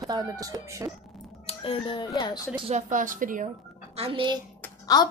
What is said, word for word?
put that in the description. And uh, yeah, so this is our first video. And me. I'll